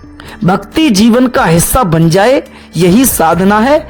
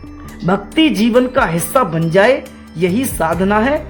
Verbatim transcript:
भक्ति जीवन का हिस्सा बन जाए, यही साधना है